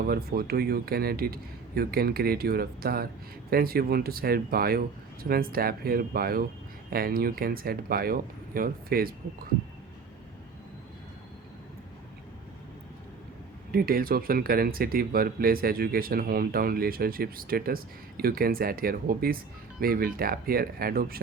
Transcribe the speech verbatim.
our photo, you can edit, you can create your avatar. Friends, you want to set bio, so friends tap here bio and you can set bio your Facebook. Details option, current city, workplace, education, hometown, relationship status. You can set here hobbies. We will tap here add option.